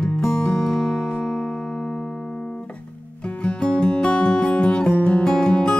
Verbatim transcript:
(no speech)